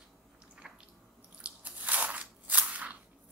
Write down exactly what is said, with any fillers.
(no speech)